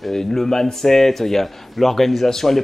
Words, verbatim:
le mindset, il y a l'organisation, elle est